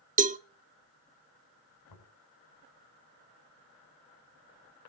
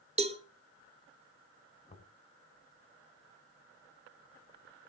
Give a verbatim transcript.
(no speech)